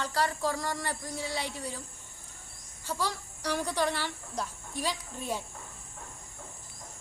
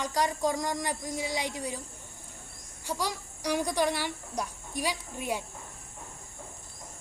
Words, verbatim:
ആൾക്കാർ കുറഞ്ഞു പറഞ്ഞ എപ്പോഴെങ്കിലും ആയിട്ട് വരും. അപ്പം നമുക്ക് തുടങ്ങാം. ഇതാ ഇവൻ റിയാൻ.